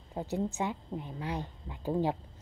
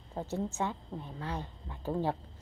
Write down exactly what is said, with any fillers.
cho chính xác ngày mai là Chủ nhật.